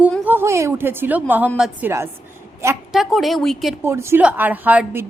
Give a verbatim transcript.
কুম্ভ হয়ে উঠেছিল মোহাম্মদ সিরাজ। একটা করে উইকেট পড়ছিল আর হার্টবিট